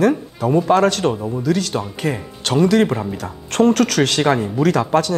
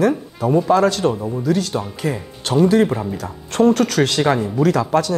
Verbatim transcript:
너무 빠르지도 너무 느리지도 않게 정드립을 합니다. 총 추출 시간이 물이 다 빠지는